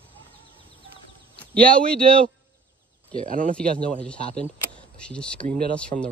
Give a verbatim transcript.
Yeah, we do. Yeah, I don't know if you guys know what just happened. She just screamed at us from the